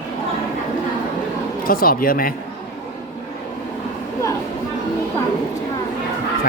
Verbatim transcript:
ข้อสอบเยอะไหม